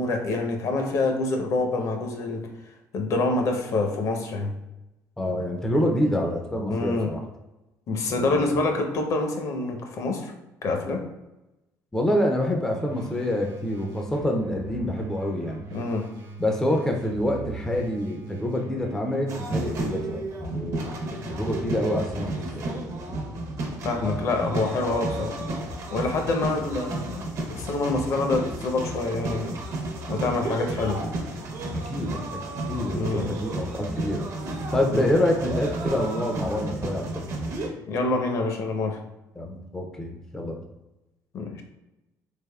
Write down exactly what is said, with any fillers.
يعني اتعمل فيها الجزء الرابع مع جزء الدراما ده في في مصر يعني. اه يعني تجربه جديده على الافلام المصريه امم بصراحه. بس ده بالنسبة لك التوب مثلا في مصر كأفلام؟ والله لا، انا بحب افلام مصريه كتير وخاصه القديم بحبه قوي يعني. امم بس هو كان في الوقت الحالي تجربه جديده اتعملت وسابقت الوقت يعني، تجربه جديده قوي اصلا. فاهمك. لا هو حلو أوي بصراحة، وإلى حد ما ال- السينما المصرية بدأت تتظبط شوية يعني وتعمل حاجات حلوة. اكيد اكيد الوقت دي افكار كتير. طيب ايه رايك نتقابل كده ونقعد مع بعض شويه على الفيلم؟ يلا بينا يا باشا، أنا موافق. اوكي يلا. ماشي.